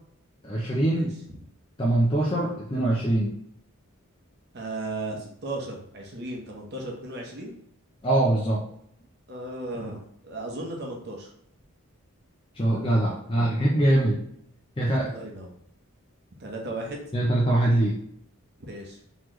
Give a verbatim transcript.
عشرين تمنتاشر اتنين وعشرين. آه ستاشر عشرين تمنتاشر اتنين وعشرين. اه بالظبط. آه اظن تمنتاشر. شو جدع، لا جامد. كده الله ينور. تلاتة واحد. كده تلاتة واحد ليه. ماشي.